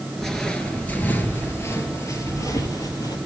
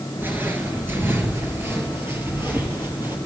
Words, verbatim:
(no speech)